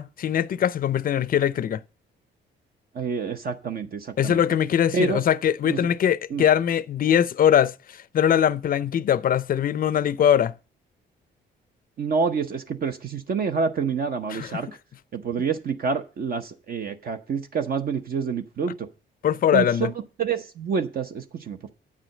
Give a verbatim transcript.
cinética se convierte en energía eléctrica. Eh, exactamente, Eso es lo que exactamente. me quiere decir. O Pero, sea que voy a tener que mm, quedarme diez horas dándole a la palanquita para servirme una licuadora. no, Dios, es que, pero es que si usted me dejara terminar, amable Shark, le podría explicar las eh, características más beneficiosas de mi producto. Por favor, En adelante. solo tres vueltas, escúcheme, por